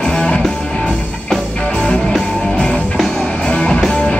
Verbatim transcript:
(no speech)